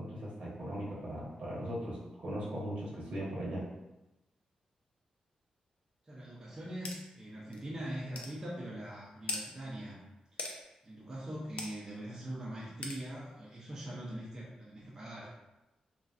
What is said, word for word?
quizás hasta económica para, para nosotros. Conozco a muchos que estudian por allá. O sea, la educación es, en Argentina es gratuita, pero la universitaria. En tu caso, que deberías hacer una maestría, eso ya lo tenés que, lo tenés que pagar.